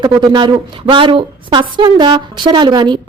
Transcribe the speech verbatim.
పోతున్నారు. వారు స్పష్టంగా అక్షరాలు గాని